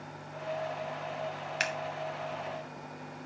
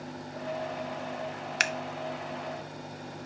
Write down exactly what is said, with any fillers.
(no speech)